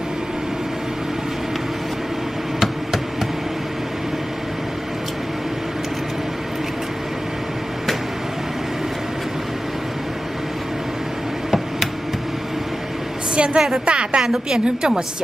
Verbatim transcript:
现在的大蛋都变成这么小。